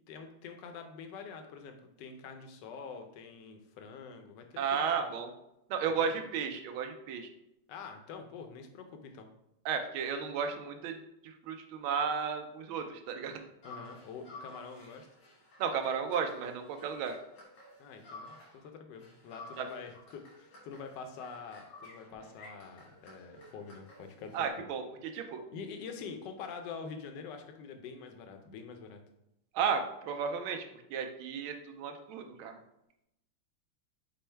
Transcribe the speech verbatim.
tem, tem um cardápio bem variado, por exemplo, tem carne de sol, tem frango, vai ter... Ah, tudo. Bom. Não, eu gosto de peixe, eu gosto de peixe. Ah, então, pô, nem se preocupe, então. É, porque eu não gosto muito de frutos do mar com os outros, tá ligado? Aham, ou camarão não gosta? Não, camarão eu gosto, mas não em qualquer lugar. Ah, então, então tá tranquilo. Lá tu, tá. não, vai, tu, tu não vai passar, tu não vai passar é, fome, não, pode ficar tranquilo. Ah, que bom, porque tipo... E, e, e assim, comparado ao Rio de Janeiro, eu acho que a comida é bem mais barata, bem mais barata. Ah, provavelmente, porque aqui é tudo um absurdo, cara.